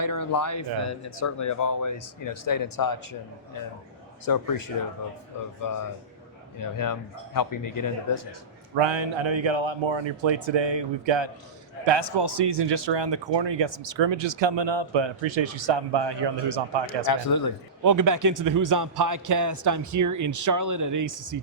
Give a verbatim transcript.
later in life, yeah. and, and certainly have always, you know, stayed in touch, and, and so appreciative of, of uh, you know, him helping me get into business. Ryan, I know you got a lot more on your plate today. We've got basketball season just around the corner. You got some scrimmages coming up, but I appreciate you stopping by here on the Who's On Podcast. Absolutely. Man. Welcome back into the Who's On Podcast. I'm here in Charlotte at A C C